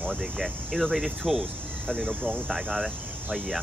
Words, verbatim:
我哋嘅 innovative tools 喺度幫大家咧可以啊